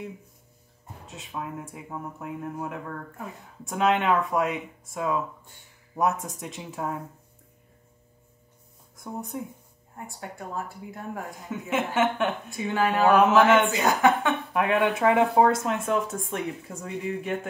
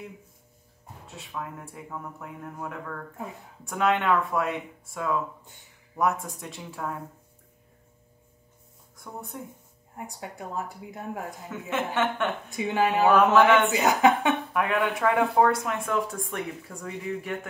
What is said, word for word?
just fine to take on the plane and whatever. Oh, yeah. It's a nine-hour flight, so lots of stitching time. So we'll see. I expect a lot to be done by the time you get back. Two nine-hour well, flights. Gonna, yeah. I gotta try to force myself to sleep because we do get there.